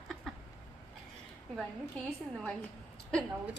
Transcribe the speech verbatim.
ఇవన్నీ తీసింది మళ్ళీ నవ్వుతుంది.